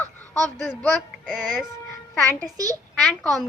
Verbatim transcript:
of this book is fantasy and comedy.